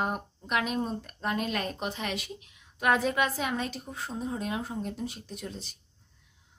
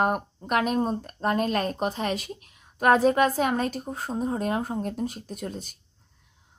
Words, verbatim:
গানের মধ্যে গানের লাই কথায় আসি। তো আজকের ক্লাসে আমরা একটি খুব সুন্দর হরিনাম সংকীর্তন শিখতে চলেছি।